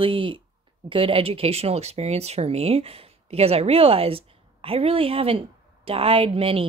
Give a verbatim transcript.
really good educational experience for me, because I realized I really haven't dyed many